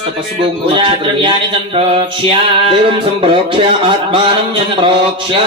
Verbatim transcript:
तपस्वो द्रव्याणि संप्रोक्ष्य देवं संप्रोक्ष्य आत्मानं संप्रोक्ष्य